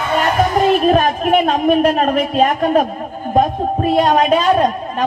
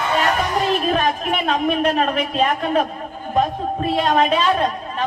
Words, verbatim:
ಯಾಕಂದ್ರೆ ಈಗ ರಾಜಕೀಯ ನಮ್ಮಿಂದ ನಡೆದೈತಿ. ಯಾಕಂದ್ರ ಬಸ್ ಫ್ರೀ ಮಾಡ್ಯಾರ.